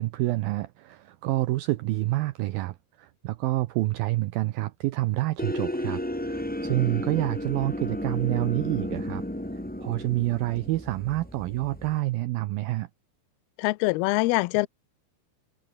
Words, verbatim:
เพื่อนๆครับก็รู้สึกดีมากเลยครับแล้วก็ภูมิใจเหมือนกันครับที่ทำได้จนจบครับซึ่งก็อยากจะลองกิจกรรมแนวนี้อีกอะครับพอจะมีอะไรที่สามารถต่อยอดได้แนะนำไหมครับถ้าเกิดว่าอยากจะ